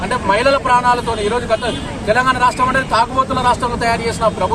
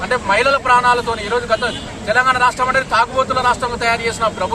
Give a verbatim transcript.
అంటే మహిళల ప్రాణాలతో ఈ రోజు గత తెలంగాణ రాష్ట్రం అనేది తాగుబోతుల రాష్ట్రంలో తయారు చేసిన ప్రభుత్వం